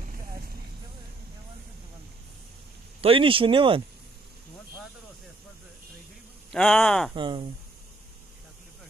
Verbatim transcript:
तुम नी निवान हाँ